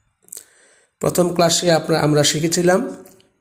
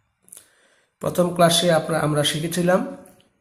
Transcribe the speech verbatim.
প্রথম ক্লাসে আমরা আমরা শিখেছিলাম